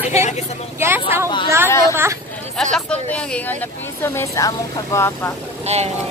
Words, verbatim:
Guys, akong vlog, diba? Asaktong ito yung gingon na piso mes among kagwapa.